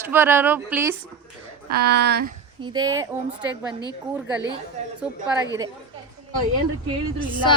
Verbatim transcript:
ಬರೋರು ಪ್ಲೀಸ್ ಇದೇ ಹೋಮ್ ಸ್ಟೇಗೆ ಬನ್ನಿ, ಕೂರ್ಗಲ್ಲಿ ಸೂಪರ್ ಆಗಿದೆ. ಏನ್ರಿ ಕೇಳಿದ್ರು ಇಲ್ಲ